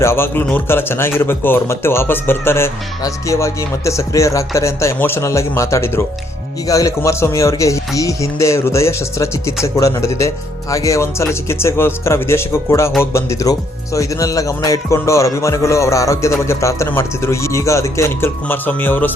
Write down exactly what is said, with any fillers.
ಯಾವಾಗಲೂ ನೂರು ಕಾಲ ಚೆನ್ನಾಗಿರಬೇಕು, ಅವ್ರು ಮತ್ತೆ ವಾಪಸ್ ಬರ್ತಾರೆ, ರಾಜಕೀಯವಾಗಿ ಮತ್ತೆ ಸಕ್ರಿಯರಾಗ್ತಾರೆ ಅಂತ ಎಮೋಷನಲ್ ಆಗಿ ಮಾತಾಡಿದ್ರು. ಈಗಾಗಲೇ ಕುಮಾರಸ್ವಾಮಿ ಅವರಿಗೆ ಈ ಹಿಂದೆ ಹೃದಯ ಶಸ್ತ್ರಚಿಕಿತ್ಸೆ ಕೂಡ ನಡೆದಿದೆ. ಹಾಗೆ ಒಂದ್ಸಲ ಚಿಕಿತ್ಸೆಗೋಸ್ಕರ ವಿದೇಶಕ್ಕೂ ಕೂಡ ಹೋಗಿ ಬಂದಿದ್ರು. ಸೊ ಇದನ್ನೆಲ್ಲ ಗಮನ ಇಟ್ಕೊಂಡು ಅವರ ಅಭಿಮಾನಿಗಳು ಅವರ ಆರೋಗ್ಯದ ಬಗ್ಗೆ ಪ್ರಾರ್ಥನೆ ಮಾಡ್ತಿದ್ರು. ಈಗ ಅದಕ್ಕೆ ನಿಖಿಲ್ ಕುಮಾರಸ್ವಾಮಿ ಅವರು